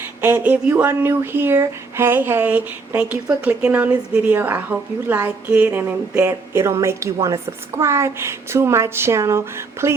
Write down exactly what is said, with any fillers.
And if you are new here, hey, hey, thank you for clicking on this video. I hope you like it and that it'll make you want to subscribe to my channel. Please